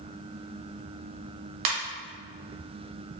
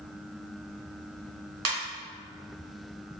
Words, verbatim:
(no speech)